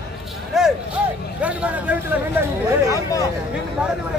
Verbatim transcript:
ஏய் வேணுமா தேவத்துல வேண்டாம் நீங்க நடந்து